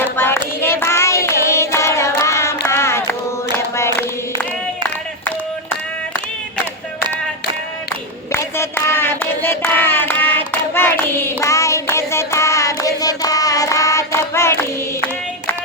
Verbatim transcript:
પડી રે ભાઈ રે દળવામાં ધૂળ પડી આળસુ નારી બેસવા ચડી બેસતા બેસતા રાત પડી ભાઈ બેસતા બેસતા રાત પડી